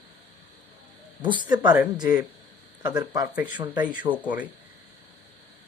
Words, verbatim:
বুঝতে পারেন যে তাদের পারফেকশনটাই শো করে।